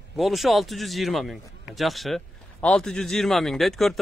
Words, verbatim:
Boluşu altı yüz yirmi ming. Yaxşı. altı yüz yirmi mingdə